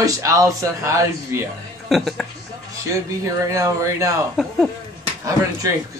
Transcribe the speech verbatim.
Push Allison Harvey. She would be here right now, right now. Having a drink.